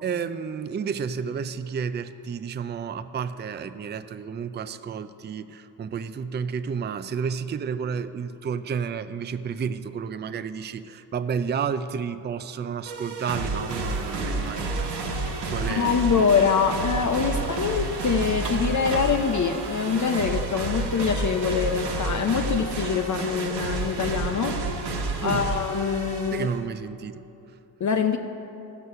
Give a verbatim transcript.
Ehm, invece se dovessi chiederti, diciamo, a parte eh, mi hai detto che comunque ascolti un po' di tutto anche tu, ma se dovessi chiedere qual è il tuo genere invece preferito, quello che magari dici, vabbè, gli altri possono non ascoltarli, ma io non lo direi mai. Qual è? Allora, eh, onestamente ti direi l'R and B, è un genere che trovo molto piacevole in realtà, è molto difficile farlo in, in italiano. Mm. Sai che non l'ho mai sentito? L'R and B